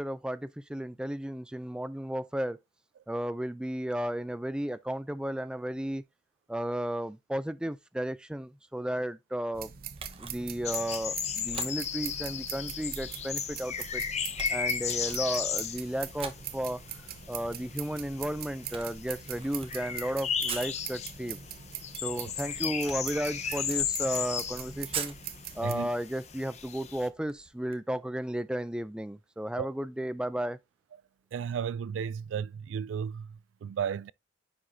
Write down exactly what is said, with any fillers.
of artificial intelligence in modern warfare uh, will be uh, in a very accountable and a very uh, positive direction, so that uh, the uh, the militaries and the country gets benefit out of it, and a lo- the lack of uh, uh, the human involvement uh, gets reduced, and a lot of lives get saved. So thank you, Abhiraj, for this uh, conversation. Thank you. Uh, I guess we have to go to office. We'll talk again later in the evening. So have a good day. Bye bye. Yeah, have a good day. That you too. Goodbye.